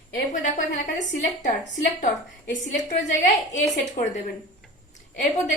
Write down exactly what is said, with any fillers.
এরপর দেখো এখানে কাছে সিলেক্টর সিলেক্টর এই সিলেক্টরের জায়গায় এ সেট করে দেবেন। এরপর